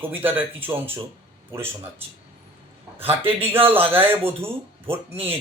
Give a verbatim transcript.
কবিতাটার কিছু অংশ পড়ে শোনাচ্ছি। ঘাটে ডিঙা লাগায় বধূ ভোট নিয়ে